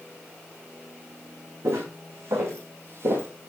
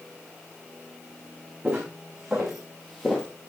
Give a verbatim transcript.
(no speech)